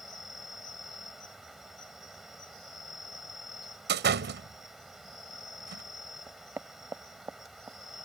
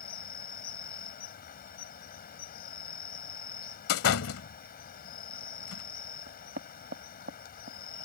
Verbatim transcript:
(no speech)